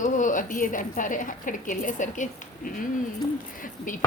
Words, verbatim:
అది ఏది అంటారే అక్కడికి వెళ్ళేసరికి బీపీ